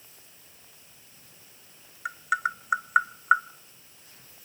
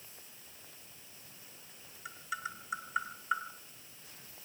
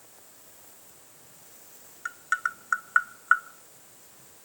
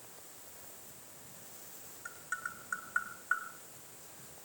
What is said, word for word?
(no speech)